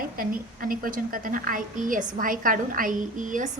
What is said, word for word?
त्यांनी अनेक वचन करताना आय ई एस, व्हाय काढून आय ई एस